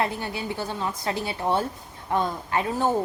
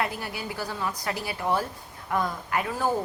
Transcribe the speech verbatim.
starting again because I'm not studying at all. uh, I don't know